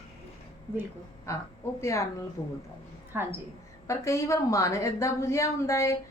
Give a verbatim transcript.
ਬਿਲਕੁਲ ਹਾਂ ਉਹ ਪਿਆਰ ਨਾਲ ਬੋਲਦਾ। ਹਾਂਜੀ ਪਰ ਕਈ ਵਾਰ ਮਨ ਏਦਾਂ ਬੁਝਿਆ ਹੁੰਦਾ ਏ